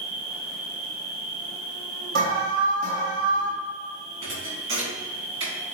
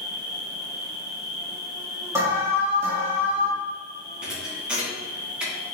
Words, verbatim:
(no speech)